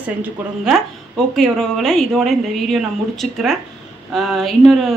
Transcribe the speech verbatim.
செஞ்சு கொடுங்க. ஓகே உறவுகளே, இதோட இந்த வீடியோ நான் முடிச்சுக்கிறேன். இன்னொரு